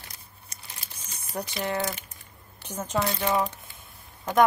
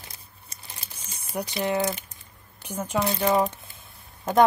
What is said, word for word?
w zasadzie przeznaczony do